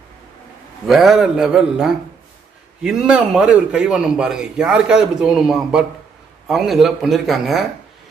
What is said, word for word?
வேற லெவல்ல இன்ன மாதிரி ஒரு கைவண்ணம் பாருங்க. யாருக்காவது இப்படி தோணுமா? பட் அவங்க இதெல்லாம் பண்ணியிருக்காங்க.